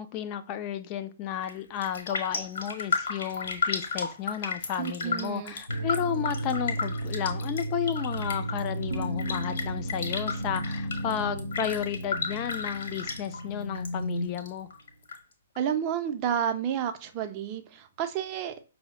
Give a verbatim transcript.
Ang pinaka-urgent na, ah, gawain mo is yung business niyo ng family mo. Mm. Pero matanong ko lang, ano ba yung mga karaniwang humahadlang sa'yo sa pagprayoridad niyan ng business niyo ng pamilya mo? Alam mo ang dami actually. Kasi